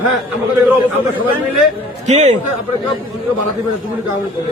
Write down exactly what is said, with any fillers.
হ্যাঁ আমাদের আমরা সবাই মিলে কি আপনারা কেউ বাড়াতে পারে তুমি